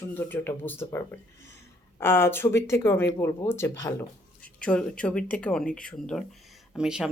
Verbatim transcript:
সৌন্দর্যটা বুঝতে পারবেন। ছবির থেকেও আমি বলবো যে ভালো, ছবির থেকে অনেক সুন্দর। আমি